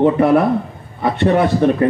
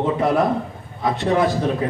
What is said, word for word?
కొట్టాలా, అక్షరాస్యతను